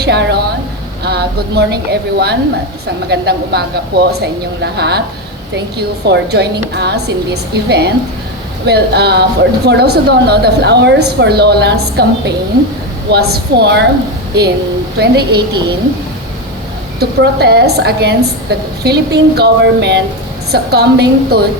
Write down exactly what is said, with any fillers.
Sharon, uh, good morning everyone. Isang magandang umaga po sa inyong lahat. Thank you for joining us in this event. Well, uh, for, for those who don't know, the Flowers for Lola's campaign was formed in twenty eighteen to protest against the Philippine government succumbing to